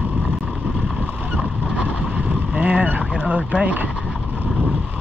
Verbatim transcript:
And we got another bank.